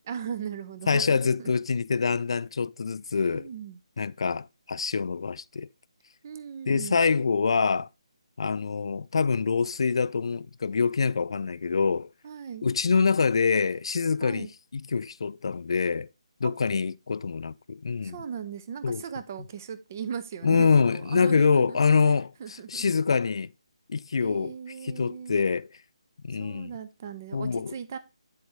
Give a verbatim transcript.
ああ、なるほど。最初はずっとうちにいて、だんだんちょっとずうつ、ん。なんか足を伸ばして。うで、ん。最後は、あの、多分老衰だと思う、か病気なのかわかんないけど、はい。うちの中で静かにはい。息を引き取ったので、どっかあ、に行くこともなく。うん。そうなんです。なんかそうそう姿を消すって言いますよね、でも。うん。だけど、あの、し静かに息へを引き取っえ、て、うそうん。だったんで、落ち着もいた。